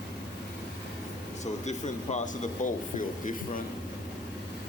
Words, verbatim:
So different parts of the boat feel different.